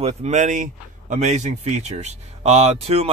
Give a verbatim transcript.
with many amazing features. Uh, to my